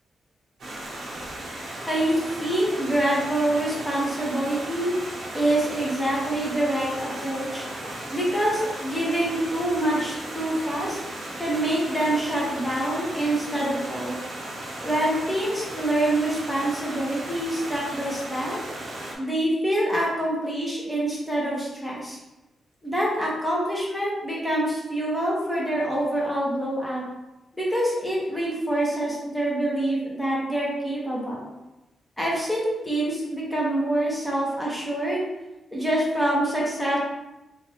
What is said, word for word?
I think gradual responsibility is exactly the right approach because giving too much too fast can make them shut down instead of grow. When teens learn responsibility step by step, they feel accomplished instead of stressed. That accomplishment becomes fuel for their overall glow up because it reinforces their belief that they're capable. I've seen teens become more self assured just from success